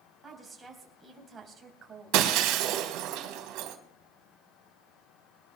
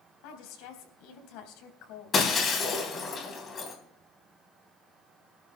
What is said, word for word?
My distress even touched her cold.